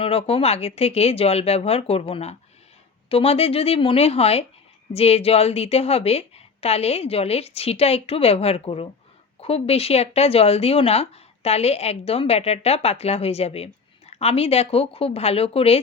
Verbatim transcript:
কোনো রকম আগে থেকে জল ব্যবহার করব না। তোমাদের যদি মনে হয় যে জল দিতে হবে তাহলে জলের ছিটা একটু ব্যবহার করো, খুব বেশি একটা জল দিও না, তাহলে একদম ব্যাটারটা পাতলা হয়ে যাবে। আমি দেখো খুব ভালো করে